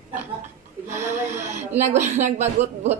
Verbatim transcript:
Nag nagbagot-bot.